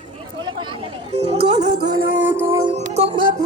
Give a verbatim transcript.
Golo golo gol,